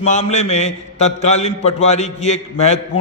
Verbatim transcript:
मामले में तत्कालीन पटवारी की एक महत्वपूर्ण